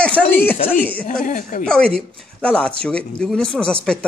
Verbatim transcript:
salì, salì, salì. Però vedi, la Lazio, che, di cui nessuno si aspetta